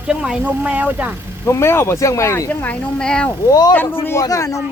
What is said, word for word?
เชียงใหม่นมแมวจ้ะนมแมวป่ะเชียงใหม่นี่เชียงใหม่นมแมวจันทบุรีก็นม